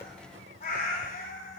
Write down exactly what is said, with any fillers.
(no speech)